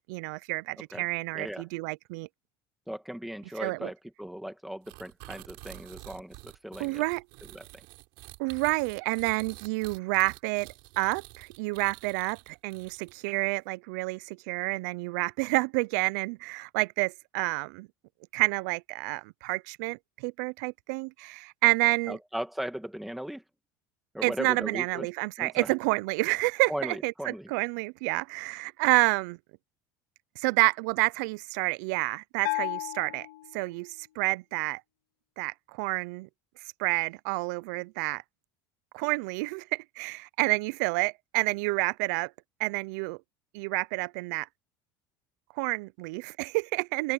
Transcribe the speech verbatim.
you know, if you're a Okay. vegetarian or Yeah, if yeah. you do like meat. So it can be Fill enjoyed it by with people who likes all different kinds of things as long as the filling is Right. is that thing. Right, and then you wrap it up, you wrap it up and you secure it, like, really secure, and then you wrap it up again in, like, this, um, kinda like, um, parchment paper type thing, and then Out outside of the banana leaf? Or It's whatever not a the leaf banana is? leaf, I'm sorry, I'm it's a sorry. corn leaf. Corn leaf, It's a corn leaf. corn leaf, yeah. Um, so that well, that's how you start it, yeah, that's how you start it. So you spread that that corn spread all over that corn leaf, and then you fill it, and then you wrap it up, and then you you wrap it up in that corn leaf, and then